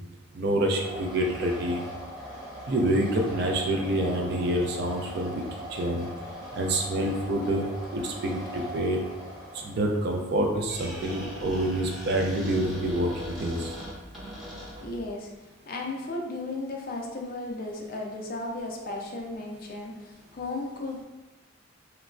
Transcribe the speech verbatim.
No rushing to get ready. You wake up naturally and hear sounds from the kitchen and smell food uh, it's being prepared. So that comfort is something always badly during the working days. Yes, and food during the festival des- uh, deserve a special mention. Home cooked